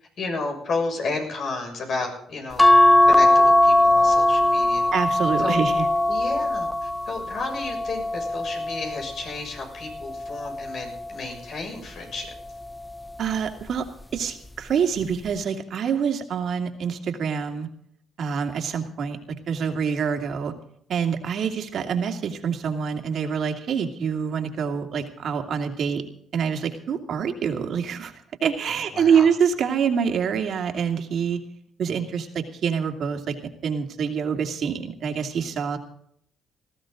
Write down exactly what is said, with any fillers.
you know, pros and cons about, you know, connecting with people on social media. So, Absolutely. yeah. So, how do you think that social media has changed how people form and main maintain friendships? Uh, well, it's crazy because like I was on Instagram um, at some point, like it was over a year ago, and I just got a message from someone, and they were like, "Hey, do you want to go like out on a date?" And I was like, "Who are you?" Like, and he was Wow. this guy in my area, and he was interested. Like he and I were both like into the yoga scene, and I guess he saw